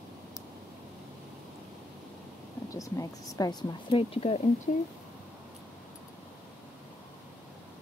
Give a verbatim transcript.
That just makes a space for my thread to go into.